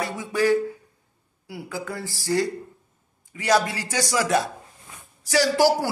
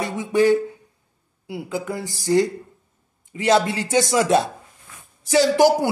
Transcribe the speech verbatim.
rí wípé nǹkan kan ń ṣe rehabilitation dà ṣé n tó kù